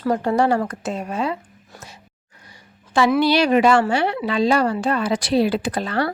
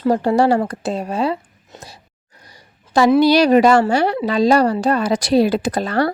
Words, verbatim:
மட்டும்தான் நமக்கு தேவை. தண்ணியே விடாமல் நல்லா வந்து அரைச்சி எடுத்துக்கலாம்.